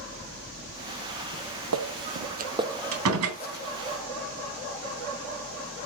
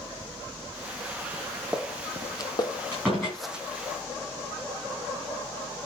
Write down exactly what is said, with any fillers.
(no speech)